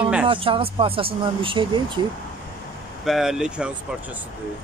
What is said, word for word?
Onlar kağız parçasından bir şey değil ki. Bəli, kağız parçasıdır.